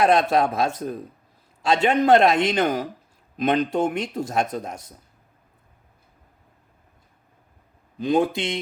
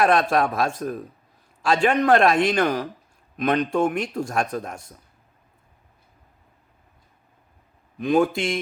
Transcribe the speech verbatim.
चा भास अजन्म राहीन म्हणतो मी तुझाच दास. मोती